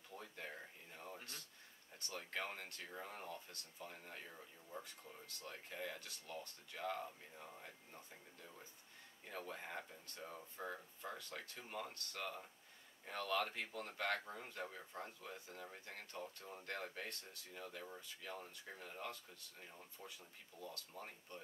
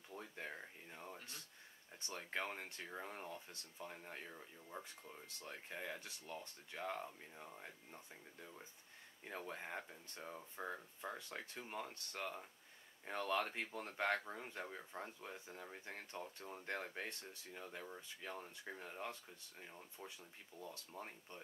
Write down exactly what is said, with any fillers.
employed there, you know, it's mm-hmm. it's like going into your own office and finding out your your work's closed. Like, hey, I just lost a job, you know, I had nothing to do with, you know, what happened. So for first like two months, uh, you know, a lot of people in the back rooms that we were friends with and everything and talked to on a daily basis, you know, they were yelling and screaming at us because, you know, unfortunately people lost money. But